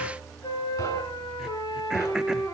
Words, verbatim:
(no speech)